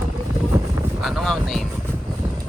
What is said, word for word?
Ano nga name?